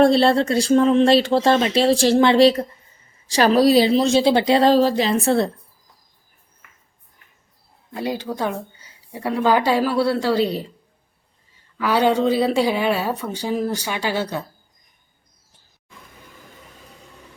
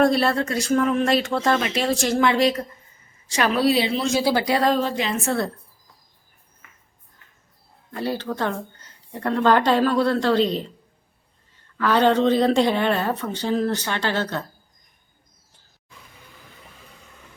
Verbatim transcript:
ಇಲ್ಲಾದ್ರೆ ಕರಿಷ್ಮಾ ರೂಮ್ದಾಗ ಇಟ್ಕೋತಾಳೆ. ಬಟ್ಟೆ ಅದು ಚೇಂಜ್ ಮಾಡ್ಬೇಕು. ಶಾಂಭವಿದು ಎರಡು ಮೂರು ಜೊತೆ ಬಟ್ಟೆ ಅದಾವೆ ಇವತ್ತು ಡ್ಯಾನ್ಸ್ ಅದು ಅಲ್ಲೇ ಇಟ್ಕೋತಾಳು. ಯಾಕಂದ್ರೆ ಭಾಳ ಟೈಮ್ ಆಗೋದಂತ ಅವರಿಗೆ. ಆರು ಆರೂವರೆಗಂತ ಹೇಳ್ಯಾಳ ಫಂಕ್ಷನ್ ಸ್ಟಾರ್ಟ್ ಆಗಕ್ಕೆ.